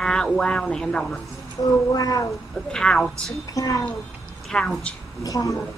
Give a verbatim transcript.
A wow này em đọc nào. Oh wow. Account. Account. Count. Count.